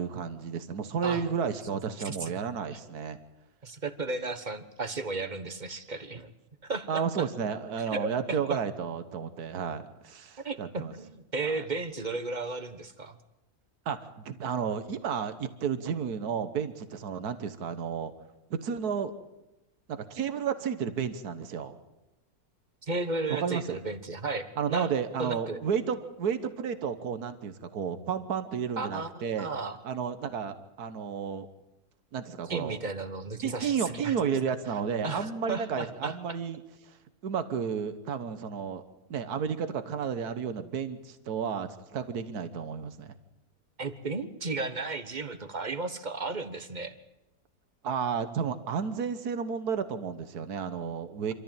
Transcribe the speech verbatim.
いう感じですね。もうそれぐあ、らいしか私はもうやらないですね。さすがトレーナーさん、足もやるんですね、しっかり。あ、まあ、そうですね。あの、やっておかないと、と思って、はい。やってます。えー、ベンチどれぐらい上がるんですか？あ、あの、今行ってるジムのベンチってその、なんていうんですか、あの、普通の、なんかケーブルがついてるベンチなんですよ。テーブルがついてわかりまするベンチ。はい。あの、なのな、で、なんあの、ウとなく、ェイト、ウェイトプレートをこう、なんていうんですか、こう、パンパンと入れるんじゃなくあて、ああ、の、なんか、あの、なんていうんですか、こ金みたいなのを抜の、き差し金金を、すぎな金を入れるやつなので、あんまりなんか、あんまりうまく、多分その、ね、アメリカとかカナダであるようなベンチとはちょっと比較できないと思いますね。え、ベンチがないジムとかありますか？あるんですね。ああ、多分安全性の問題だと思うんですよね。あの、ウェイ